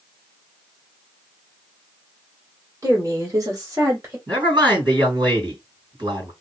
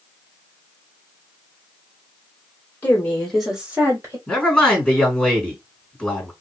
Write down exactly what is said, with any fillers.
Dear me, it is a sad picture. Never mind the young lady, Gladwin.